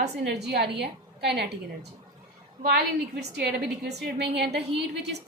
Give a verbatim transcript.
पास energy आ रही है kinetic energy. While in liquid state, अभी लिक्विड स्टेट में ही है, द हीट विच इज